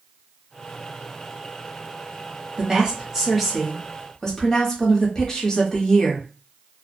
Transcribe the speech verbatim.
The Masked Circe was pronounced one of the pictures of the year.